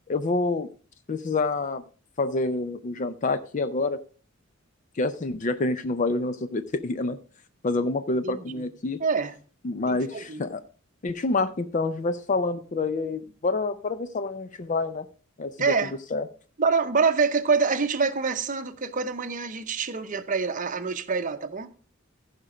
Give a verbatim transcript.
Eu vou precisar fazer o jantar aqui agora, que é assim, já que a gente não vai hoje na sorveteria, né? Fazer alguma coisa para comer Entendi. aqui, É, mas entendi. a gente marca então, a gente vai se falando por aí, aí. Bora, bora ver se lá a gente vai, né? É, se der tudo É, certo. bora, bora ver que coisa. A gente vai conversando, que coisa amanhã a gente tira o dia pra ir, a, a noite pra ir lá, tá bom?